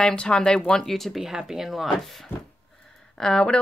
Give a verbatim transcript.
same time, they want you to be happy in life. Uh, what else?